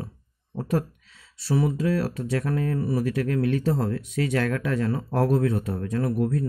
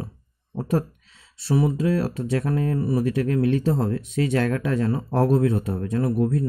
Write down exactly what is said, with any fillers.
অর্থাৎ সমুদ্রে অর্থাৎ যেখানে নদীটাকে মিলিত হবে সেই জায়গাটা যেন অগভীর হতে হবে, যেন গভীর